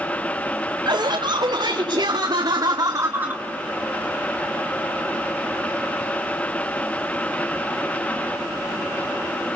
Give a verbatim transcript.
Oh my god!